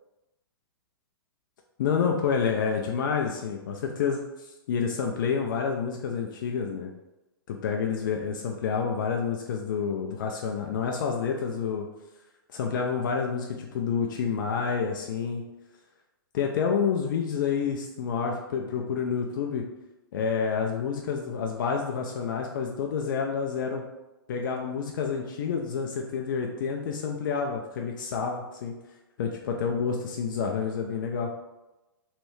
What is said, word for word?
Não, não, pô, ele é demais, assim, com certeza. E eles sampleiam várias músicas antigas, né? Tu pega, eles, ve- eles sampleavam várias músicas do, do Racionais. Não é só as letras, o, sampleavam várias músicas tipo do Tim Maia, assim. Tem até uns vídeos aí, uma hora que tu procura no YouTube, é, as músicas, do- as bases do Racionais, quase todas elas eram, pegavam músicas antigas dos anos setenta e oitenta e sampleavam, remixavam, assim. Então, tipo, até o gosto, assim, dos arranjos é bem legal.